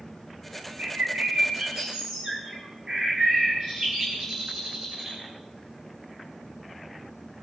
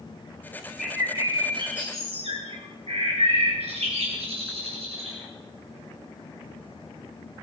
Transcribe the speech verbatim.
(no speech)